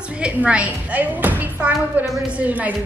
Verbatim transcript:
Hitting right. I will be fine with whatever decision I do.